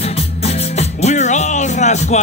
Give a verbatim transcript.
We're all Rasguas.